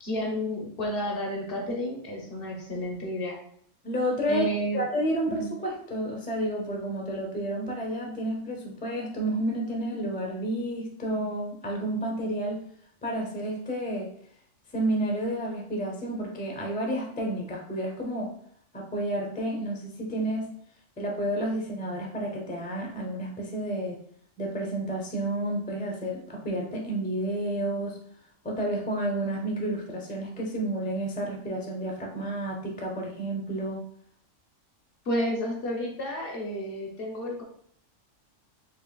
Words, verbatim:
quien pueda dar el catering es una excelente idea. Lo otro es, ¿ya Eh, te dieron ujú. presupuesto? O sea, digo, por como te lo pidieron para allá, ¿tienes presupuesto? ¿Más o menos tienes el lugar visto? ¿Algún material para hacer este seminario de la respiración? Porque hay varias técnicas. Pudieras como apoyarte, no sé si tienes el apoyo de los diseñadores para que te hagan alguna especie de, de presentación, puedes hacer, apoyarte en videos o tal vez con algunas microilustraciones que simulen esa respiración diafragmática, por ejemplo. Pues hasta ahorita eh, tengo el